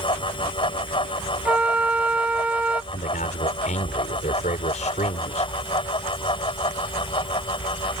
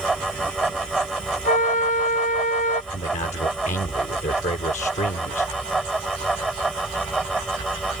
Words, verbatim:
And the gods were angry with their fragrant streams.